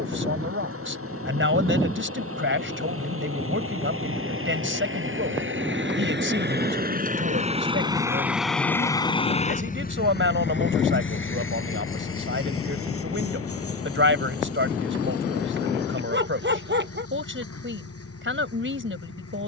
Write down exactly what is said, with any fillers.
on the rocks, and now and then a distant crash told him they were working up into the dense second growth. He had seen these with his tour of inspection earlier in the evening. As he did so, a man on a motorcycle drew up on the opposite side and peered through the window. The driver had started his motor as the newcomer approached. Fortunate queen cannot reasonably be called